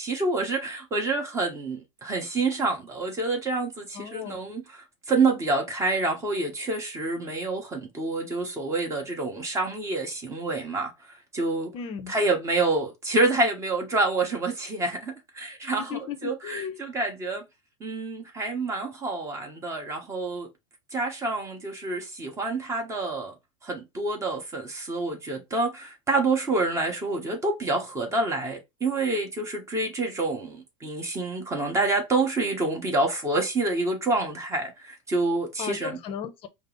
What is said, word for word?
其实我是我是很很欣赏的，我觉得这样子其实哦。能分得比较开，然后也确实没有很多就所谓的这种商业行为嘛。就嗯。他也没有其实他也没有赚我什么钱，然后就就感觉，嗯，还蛮好玩的。然后加上就是喜欢他的很多的粉丝，我觉得大多数人来说，我觉得都比较合得来。因为就是追这种明星，可能大家都是一种比较佛系的一个状态，就其哦，就实可能总